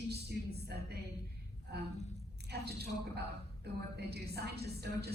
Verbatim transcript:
teach students that they um, have to talk about the work they do. Scientists don't just